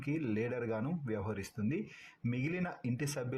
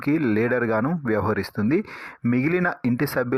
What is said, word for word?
కి లీడర్గాను వ్యవహరిస్తుంది. మిగిలిన ఇంటి సభ్యులు